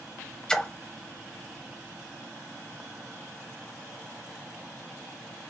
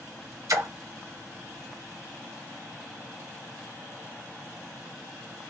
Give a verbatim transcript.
(no speech)